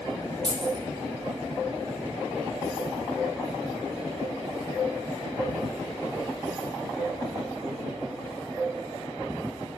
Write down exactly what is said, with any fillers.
(no speech)